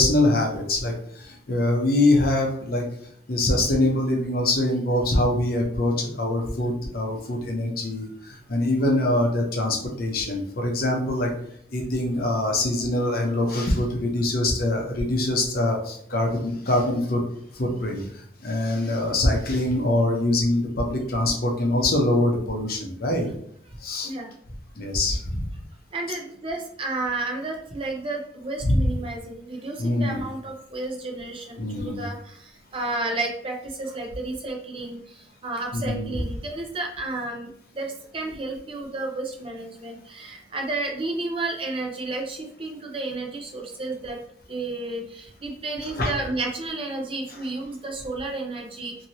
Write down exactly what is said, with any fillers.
personal habits. Like uh, we have like the sustainable living also involves how we approach our food, our food energy, and even uh, the transportation. For example, like eating uh, seasonal and local food reduces the reduces the carbon carbon foot, footprint, and uh, cycling or using the public transport can also lower the pollution, right? Yeah. Yes. And it- this uh, another like the waste minimizing, reducing the Mm. amount of waste generation through the Mm. uh, like practices like the recycling, uh, upcycling. Mm. There is the um, that can help you the waste management, and the renewable energy like shifting to the energy sources that uh, replenish the natural energy. If we use the solar energy